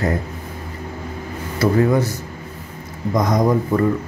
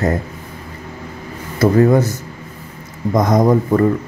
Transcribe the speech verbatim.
है। तो व्यूअर्स, बहावलपुर